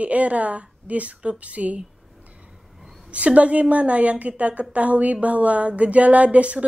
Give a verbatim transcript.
era disrupsi. Sebagaimana yang kita ketahui bahwa gejala disrupsi